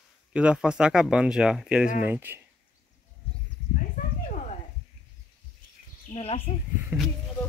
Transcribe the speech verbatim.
Que os alfaces tá acabando já, infelizmente. É. Olha isso aqui, moleque. Não é lá assim?